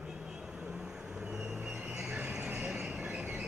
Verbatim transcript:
(no speech)